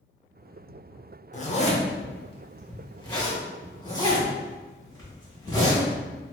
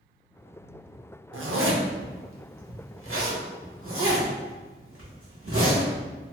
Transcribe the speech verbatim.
(no speech)